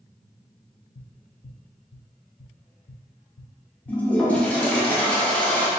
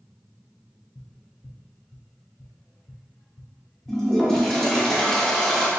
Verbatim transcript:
(no speech)